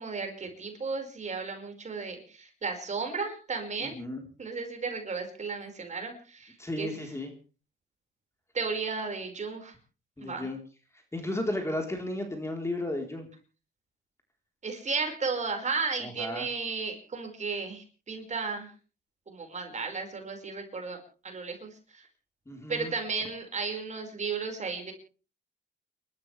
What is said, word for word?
como de arquetipos y habla mucho de la sombra también. Ujú. No sé si te recuerdas que la mencionaron, que Sí, sí, es sí, teoría de Jung, de ¿va? Jung. Incluso te recordás que el niño tenía un libro de Jung. Es cierto, ajá, y Ajá. tiene como que pinta como mandalas o algo así, recuerdo a lo lejos. Pero Ujú. también hay unos libros ahí de